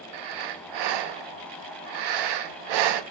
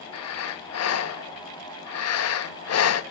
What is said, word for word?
(no speech)